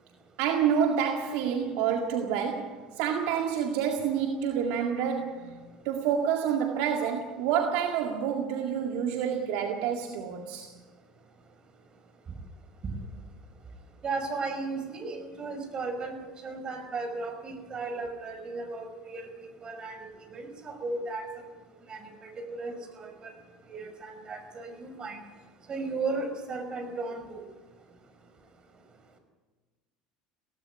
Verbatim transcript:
I know that feel all too well. Sometimes you just need to remember to focus on the present. What kind of book do you usually gravitate towards? Yeah, so I usually into historical fictions and biographies. I love learning about real people and events. So, oh, that's a cool and in particular historical periods, and that's a you find. So yourself and drawn to.